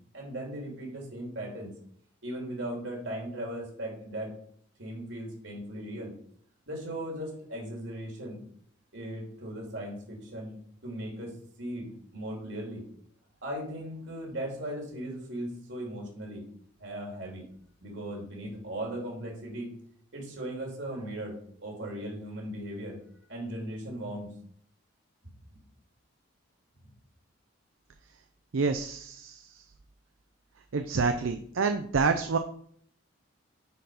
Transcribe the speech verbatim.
and then they repeat the same patterns. Even without the time travel aspect, that theme feels painfully real. The show just exaggeration it through the science fiction to make us see it more clearly. I think uh, that's why the series feels so emotionally uh, heavy because beneath all the complexity, it's showing us a mirror of a real human behavior and generation wounds. Yes, exactly. And that's why